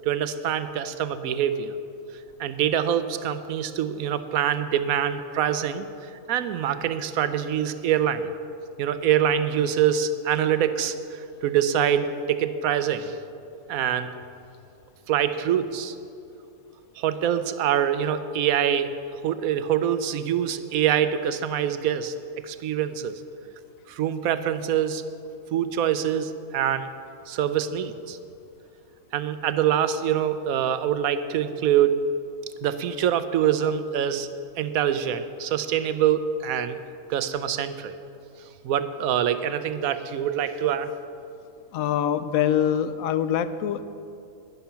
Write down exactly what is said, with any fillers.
to understand customer behavior. And data helps companies to you know plan demand, pricing, and marketing strategies. Airline you know airline uses analytics to decide ticket pricing and flight routes. Hotels are you know ai hot- uh, hotels use ai to customize guest experiences, room preferences, food choices, and service needs. And at the last, you know uh, I would like to include the future of tourism is intelligent, sustainable, and customer centric. What uh, like anything that you would like to add? Uh, well, I would like to